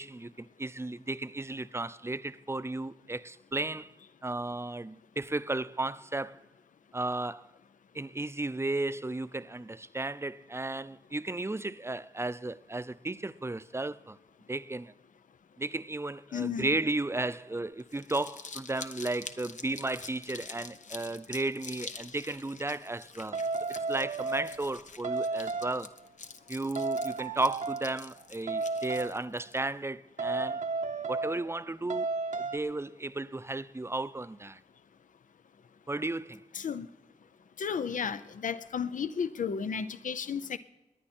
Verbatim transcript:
you can easily they can easily translate it for you, explain uh, difficult concept uh, in easy way so you can understand it, and you can use it uh, as a, as a teacher for yourself. Uh, they can they can even uh, grade you as uh, if you talk to them like uh, be my teacher and uh, grade me, and they can do that as well. So it's like a mentor for you as well. You you can talk to them, uh, they'll understand it, and whatever you want to do, they will able to help you out on that. What do you think? True. True, yeah, that's completely true. In education sector,